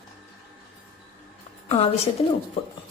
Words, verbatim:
ആവശ്യത്തിന് ഉപ്പ്.